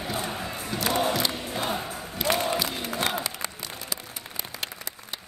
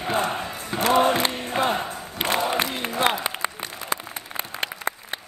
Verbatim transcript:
머리만 머리만